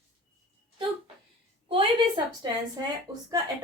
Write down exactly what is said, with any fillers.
तो कोई भी सब्सटेंस है उसका